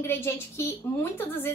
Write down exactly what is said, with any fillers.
ingrediente que muitas das vezes